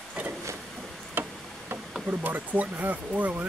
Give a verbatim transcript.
Put about a quart and a half of oil in it.